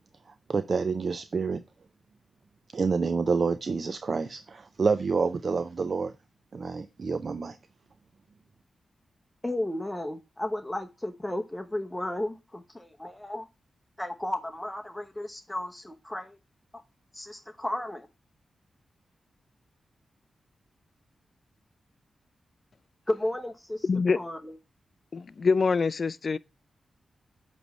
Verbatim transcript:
Put that in your spirit in the name of the Lord Jesus Christ. Love you all with the love of the Lord. And I yield my mic. Amen. I would like to thank everyone who came in. Thank all the moderators, those who prayed. Oh, Sister Carmen. Good morning, Sister Good, Carmen. Good morning, Sister.